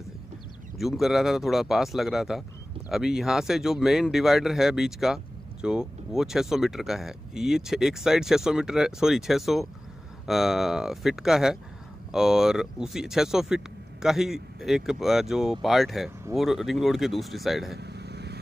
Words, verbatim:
Zoom कर रहा था तो थोड़ा पास लग रहा था। अभी यहाँ से जो मेन डिवाइडर है बीच का जो वो छह सौ मीटर का है, ये एक साइड छह सौ मीटर सॉरी छह सौ फीट का है और उसी छह सौ फीट का ही एक जो पार्ट है वो रिंग रोड की दूसरी साइड है।